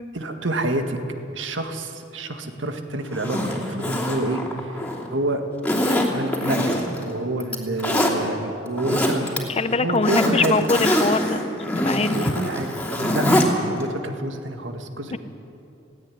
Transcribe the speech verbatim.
تلك طول حياتك الشخص الشخص الطرف التاني في العلاقة المفروض إن هو إيه، هو المركز وهو ال وهو خلي بالك هو هناك مش موجود الحوار ده عادي. لا، كنت بتفكر في جزء تاني خالص، جزء